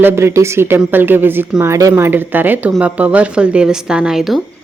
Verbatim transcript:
Celebrities ಈ ಟೆಂಪಲ್ಗೆ visit ಮಾಡೇ ಮಾಡಿರ್ತಾರೆ. ತುಂಬಾ ಪವರ್ಫುಲ್ ದೇವಸ್ಥಾನ ಇದು.